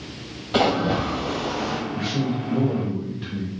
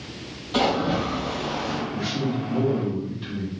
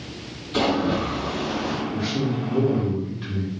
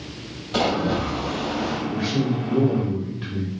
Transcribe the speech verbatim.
Ils sont morts à l'eau, ils tuaient.